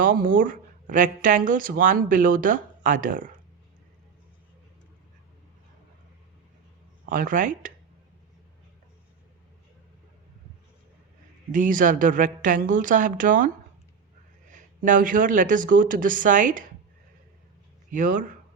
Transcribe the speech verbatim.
Draw more rectangles, one below the other. All right. These are the rectangles I have drawn. Now here let us go to the side. Here